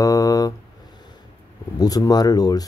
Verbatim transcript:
무슨 말을 넣을 수